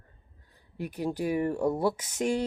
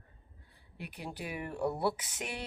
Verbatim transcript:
You can do a look-see.